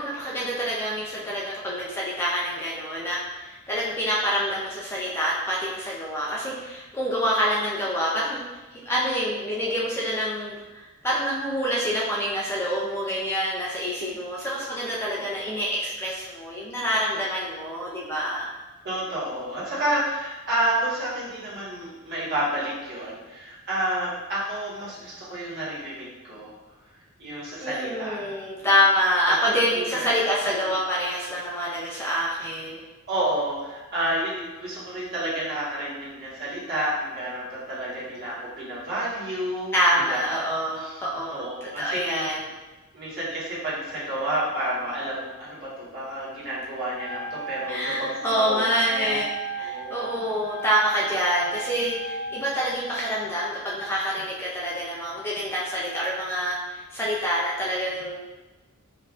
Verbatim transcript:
Napakaganda talaga minsan talaga kapag nagsalita ka ng gano'n na talagang pinaparamdam mo sa salita at pati sa gawa. Kasi kung gawa ka lang ng gawa, parang ano eh, binigyan mo sila ng, parang nanguhula sila kung ano yung nasa loob mo, ganyan, nasa isip mo. So mas maganda talaga na ine-express mo yung nararamdaman mo, di ba? Totoo. At saka, uh, kung sa akin hindi naman maibabalik yun, uh, ako mas gusto ko yung naririnig ko, yung sa salita. Hmm, tama. Ako din sa salita sa gawa parehas lang naman sa akin. Oo. Uh, yun, gusto ko rin talaga nakakarinig ng salita, hanggang pa talaga nila ako pinavalue. Tama, oo. Oo. Totoo yan. Minsan kasi pag sa gawa, para maalam ano ba ito, baka ginagawa niya lang ito, pero oo nga eh. Oo, tama ka dyan. Kasi iba talaga yung pakiramdam kapag nakakarinig ka talaga ng mga magagandang salita or mga salita na talagang